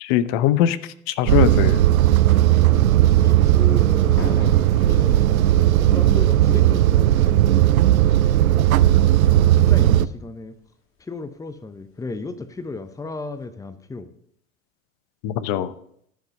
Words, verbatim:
일단 한 번씩 자줘야 돼. 그 사람들 근데 혼자 있는 시간에 피로를 풀어줘야 돼. 그래, 이것도 피로야. 사람에 대한 피로. 맞아.